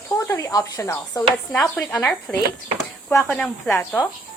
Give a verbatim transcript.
totally optional. So let's now put it on our plate. Kuha ko ng plato.